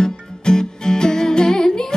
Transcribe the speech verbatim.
(no speech)